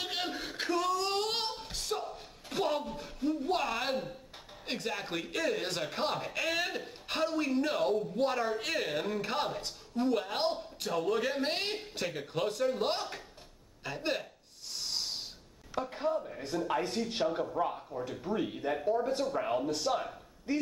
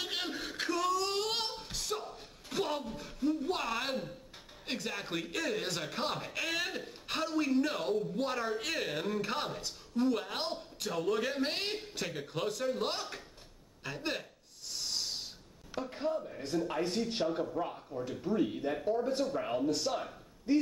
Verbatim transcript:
cool. So, well, what exactly is a comet? And how do we know what are in comets? Well, don't look at me. Take a closer look at this. A comet is an icy chunk of rock or debris that orbits around the sun.